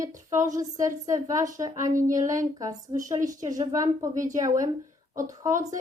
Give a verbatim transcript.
Nie trwoży serce wasze, ani nie lęka. Słyszeliście, że wam powiedziałem, odchodzę